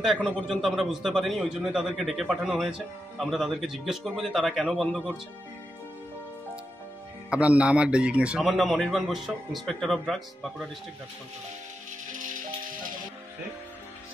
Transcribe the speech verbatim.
এখনো পর্যন্ত আমরা বুঝতে পারিনি, ওই জন্যই তাদেরকে ডেকে পাঠানো হয়েছে। আমরা তাদেরকে জিজ্ঞেস করবো যে তারা কেন বন্ধ করছে। আপনার নাম আর ডেজিগনেশন? আমার নাম অনির্বাণ বৈশ্য, inspector of drugs, Bankura district drugs control.